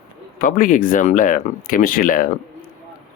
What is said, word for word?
public எக்ஸாமில் கெமிஸ்ட்ரியில்